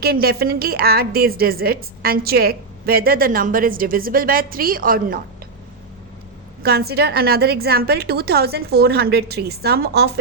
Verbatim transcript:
can definitely add these digits and check whether the number is divisible by three or not. Consider another example, two thousand four hundred three. Sum of